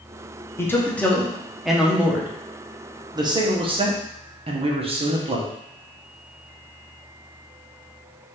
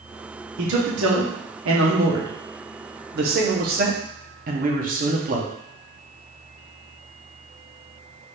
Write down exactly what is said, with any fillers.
He took the tiller and unmoored. The signal was sent, and we were soon afloat.